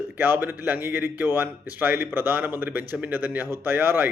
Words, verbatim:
ക്യാബിനറ്റിൽ അംഗീകരിക്കുവാൻ Israeli പ്രധാനമന്ത്രി Benjamin Netanyahu തയ്യാറായി.